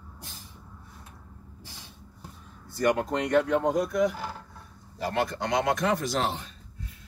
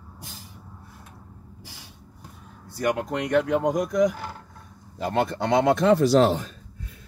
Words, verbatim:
See how my queen got me on my hooker? I'm, my, I'm on my comfort zone.